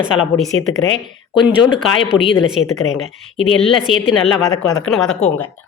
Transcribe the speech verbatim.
மசாலா பொடி சேர்த்துக்கிறேன். கொஞ்சோண்டு காயப்பொடி இதில் சேர்த்துக்கிறேங்க. இது எல்லாம் சேர்த்து நல்லா வதக்கு வதக்குன்னு வதக்குவோங்க.